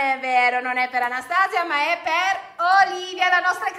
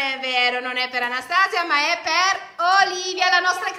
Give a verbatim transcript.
È vero, non è per Anastasia, ma è per Olivia, la nostra